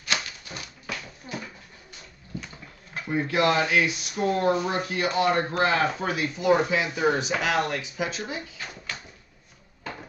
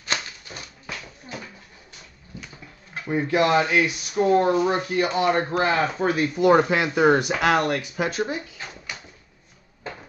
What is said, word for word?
We've got a score rookie autograph for the Florida Panthers, Alex Petrovic.